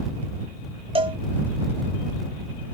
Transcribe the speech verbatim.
(no speech)